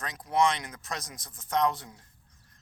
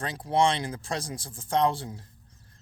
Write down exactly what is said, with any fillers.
drank wine in the presence of the thousand.